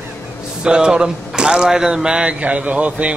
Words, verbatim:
So, but I told him highlight of the mag out of the whole thing